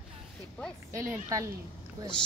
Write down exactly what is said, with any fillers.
Sí, pues. Él es el tal...